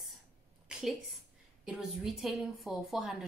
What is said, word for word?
clicks. It was retailing for four hundred